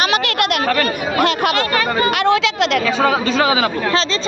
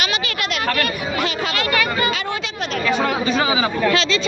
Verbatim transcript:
আমাকে এটা দেন। হ্যাঁ খাবো। আর ওইটা একটা দেন। একশো টাকা দুশো টাকা দেন আপু। হ্যাঁ দিচ্ছি।